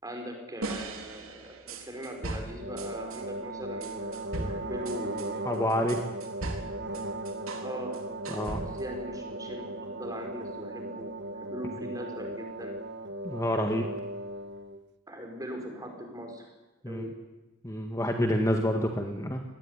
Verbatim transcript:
عندك آه، كريم عبد العزيز بقى، عندك مثلا آه، بيلو. ابو علي. اه اه بس يعني مش مش المفضل عندي، بس بحبه، بحب له الفيل الأزرق جدا. اه رهيب. بحب له في محطة مصر مم. أوي. مم. واحد من الناس برضو كان